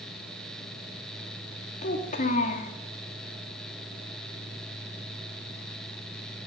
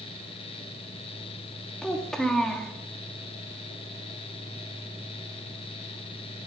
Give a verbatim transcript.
Papa.